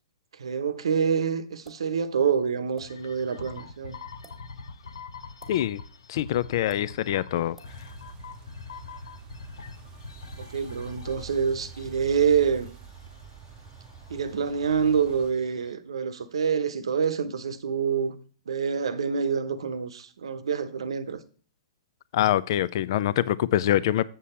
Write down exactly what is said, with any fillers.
Creo que eso sería todo, digamos, en lo de la programación. Sí, sí, creo que ahí estaría todo. Ok, bro, entonces iré, iré planeando lo de, lo de los hoteles y todo eso, entonces tú ve, veme ayudando con los, con los viajes para mientras. Ah, ok, ok, no, no te preocupes, yo, yo me